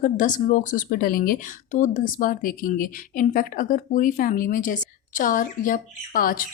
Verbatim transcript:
अगर दस व्लॉग्स उस पर डलेंगे तो दस बार देखेंगे। इनफैक्ट अगर पूरी फैमिली में जैसे चार या पाँच